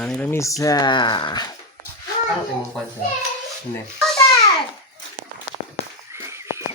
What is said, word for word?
Ani Lamisa. Ano imong pansa? Ne.